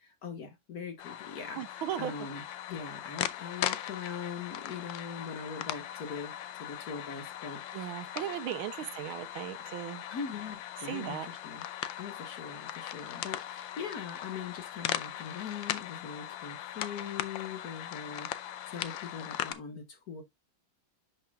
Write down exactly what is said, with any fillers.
Oh, yeah, very creepy, yeah. Um, yeah, I I walked around, you know, and then I went back to the to the tour bus, but Yeah, but it would be interesting, I would think, to Oh, yeah, see very that. interesting. Oh, for sure, for sure, but, yeah, I mean, just kinda walking around, I was able to get food, there were several people that were on the tour